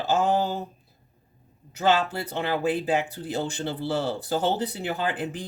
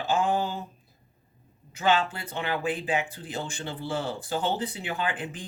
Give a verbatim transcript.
all droplets on our way back to the ocean of love. So hold this in your heart and be